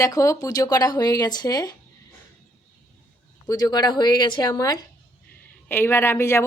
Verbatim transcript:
দেখো পুজো করা হয়ে গেছে পুজো করা হয়ে গেছে আমার। এইবার আমি যাব